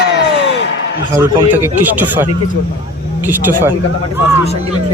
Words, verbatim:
হলকম থেকে Christopher Christopher